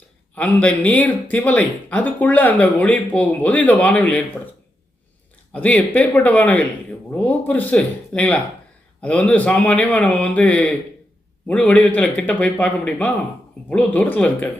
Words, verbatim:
அந்த நீர் திவலை அதுக்குள்ளே அந்த ஒளி போகும்போது இந்த வானவில் ஏற்படுது. அது எப்பேற்பட்ட வானவில், எவ்வளோ பெருசு இல்லைங்களா? அதை வந்து சாமானியமாக நம்ம வந்து முழு வடிவத்தில் கிட்ட போய் பார்க்க முடியுமா? அவ்வளோ தூரத்தில் இருக்காது.